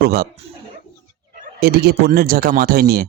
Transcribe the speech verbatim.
প্রভাব। এদিকে পণ্যের ঝাঁকা মাথায় নিয়ে